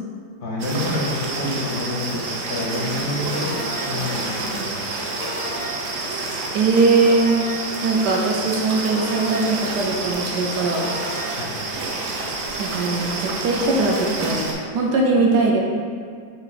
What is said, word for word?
えー、なんか私そんなに最初にかかる気持ちからなんかもう絶対来たくなってきたら本当に見たいで